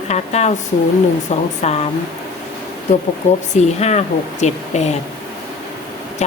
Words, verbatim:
นะคะเก้าศูนย์ หนึ่ง สอง สามตัวประกบสี่ ห้า หก เจ็ด แปด